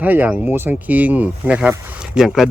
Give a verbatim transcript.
ถ้าอย่างมูซังคิงนะครับอย่างกระ